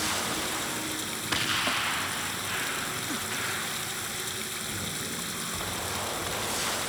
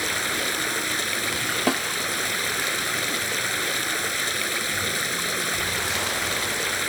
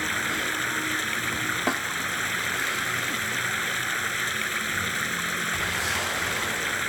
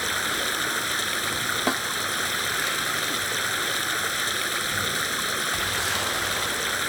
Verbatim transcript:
(no speech)